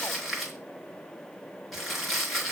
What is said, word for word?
(no speech)